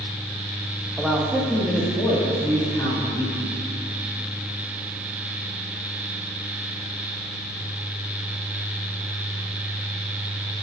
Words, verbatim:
Allow fifteen minutes more to each pound of meat.